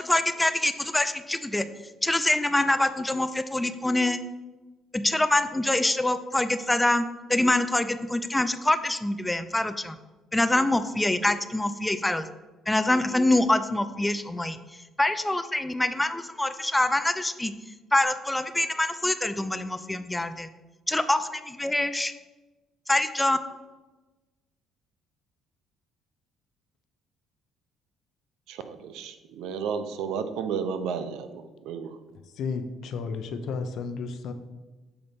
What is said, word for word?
تارگت کرده یک و دو برش چی بوده؟ چرا ذهن من نباید اونجا مافیا تولید کنه؟ چرا من اونجا اشتباه تارگت زدم؟ داری منو تارگت میکنی؟ تو که همیشه کارت نشون میدی بهم فراد جان. به نظرم مافیایی، قطعی مافیایی فراد. به نظرم اصلا نوعات مافیای شمایی. فرید شاه حسینی مگه من روز معارفه شهروند نداشتی؟ فراد غلامی بین من و خودت داری دنبال مافیا میگرده. چرا آخ نمیگی بهش؟ فرید جان چالش مهران صحبت کن به من برگردم. بگو سی چالش تو اصلا دوستم